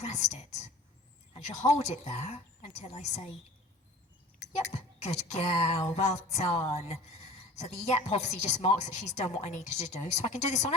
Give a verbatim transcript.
rest it. And she'll hold it there until I say, yep, good girl, well done. So the yep obviously just marks that she's done what I needed to do. So I can do this on